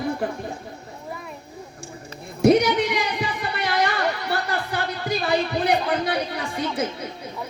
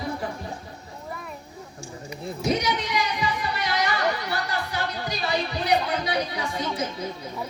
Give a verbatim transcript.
कर दिया। धीरे धीरे ऐसा समय आया, माता सावित्री आई, पूरे पढ़ना लिखना सीख गई।